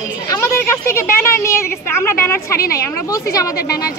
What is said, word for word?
আমাদের কাছ থেকে ব্যানার নিয়ে গেছে, আমরা ব্যানার ছাড়ি নাই, আমরা বলছি যে আমাদের ব্যানার